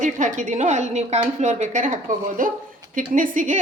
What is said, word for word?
ಹಿಟ್ಟು ಹಾಕಿದ್ದೀನೋ ಅಲ್ಲಿ ನೀವು ಕಾರ್ನ್ ಫ್ಲೋರ್ ಬೇಕಾದ್ರೆ ಹಾಕ್ಕೋಬೋದು. ಥಿಕ್ನೆಸ್ಸಿಗೆ